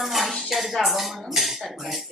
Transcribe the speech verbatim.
moisture जावं म्हणून